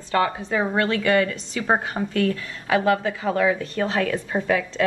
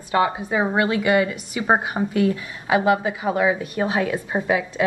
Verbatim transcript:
stock because they're really good, super comfy. I love the color. The heel height is perfect.